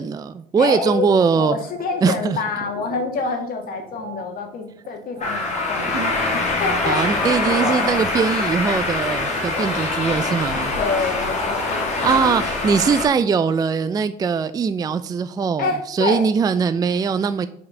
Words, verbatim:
了，我也中过。我失恋选拔，我很久很久才中的，我到第这第三年才中。好，你已经是那个变异以后的的病毒株了，是吗？对。啊，你是在有了那个疫苗之后，欸、所以你可能没有那么。